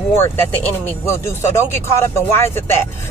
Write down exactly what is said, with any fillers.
reward that the enemy will do. So don't get caught up in why is it that